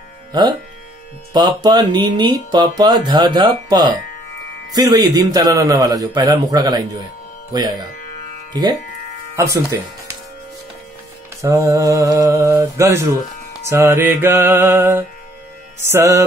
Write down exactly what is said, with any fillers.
हाँ, पापा नीनी पापा धा धा पा, फिर वही धीम ताना नाना वाला जो पहला मुखड़ा का लाइन जो है वो आएगा। ठीक है, अब सुनते हैं। सा गा से शुरू, सारे गा सा